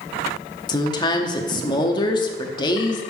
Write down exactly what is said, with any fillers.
Sometimes it smolders for days